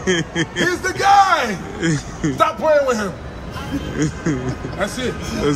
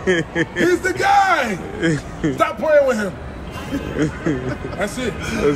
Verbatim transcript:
He's the guy. Stop playing with him. That's it.